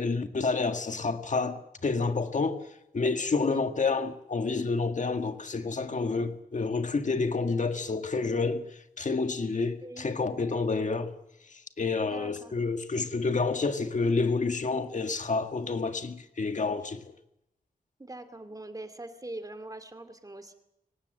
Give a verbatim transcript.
Le salaire, ça sera pas très important, mais sur le long terme, on vise le long terme. Donc, c'est pour ça qu'on veut euh, recruter des candidats qui sont très jeunes, très motivés, très compétents d'ailleurs. Et euh, ce que, ce que je peux te garantir, c'est que l'évolution, elle sera automatique et garantie pour toi. D'accord, bon, ben ça c'est vraiment rassurant parce que moi aussi,